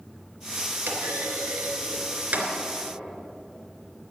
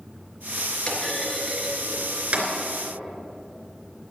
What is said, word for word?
(no speech)